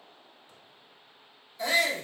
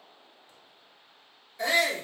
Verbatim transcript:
Hey!